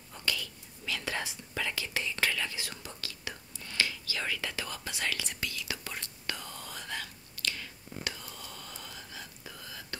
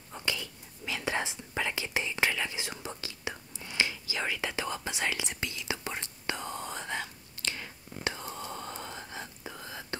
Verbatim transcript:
Ok, mientras, para que te relajes un poquito. Y ahorita te voy a pasar el cepillito por toda, toda, toda tu